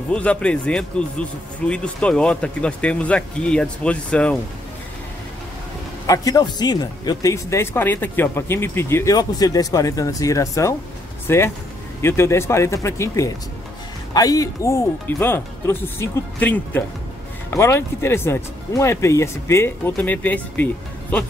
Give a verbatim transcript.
Vos apresento os fluidos Toyota que nós temos aqui à disposição. Aqui na oficina eu tenho esse dez quarenta aqui, ó, para quem me pediu. Eu aconselho dez quarenta nessa geração, certo? E eu tenho dez quarenta para quem pede. Aí o Ivan trouxe o cinco trinta. Agora olha que interessante, um é P I S P, outro também é P S P. Só que